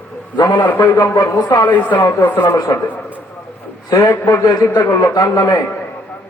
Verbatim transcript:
জমানার পয়গম্বর মুসা আলাইহিস সালামের সাথে। সে এক পর্যায়ে চিন্তা করলো তার নামে